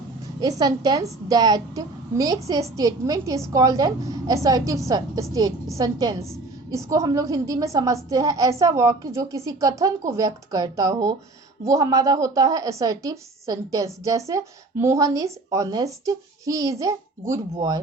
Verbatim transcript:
A sentence that makes a statement is called an assertive state sentence. इसको हम लोग हिंदी में समझते हैं ऐसा वाक्य जो किसी कथन को व्यक्त करता हो, वो हमारा होता है assertive sentence. जैसे Mohan is honest, he is a good boy.